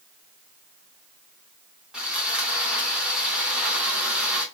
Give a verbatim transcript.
(no speech)